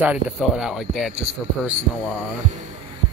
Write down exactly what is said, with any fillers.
decided to fill it out like that just for personal uh,